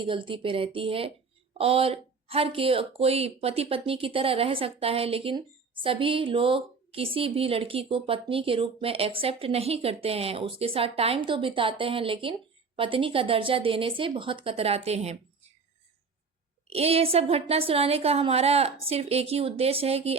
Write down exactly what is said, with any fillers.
गलती पे रहती है और हर के कोई पति पत्नी की तरह रह सकता है, लेकिन सभी लोग किसी भी लड़की को पत्नी के रूप में एक्सेप्ट नहीं करते हैं। उसके साथ टाइम तो बिताते हैं लेकिन पत्नी का दर्जा देने से बहुत कतराते हैं। ये सब घटना सुनाने का हमारा सिर्फ एक ही उद्देश्य है कि